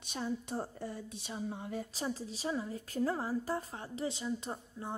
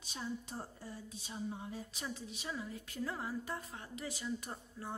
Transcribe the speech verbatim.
centodiciannove. centodiciannove più novanta fa duecentonove.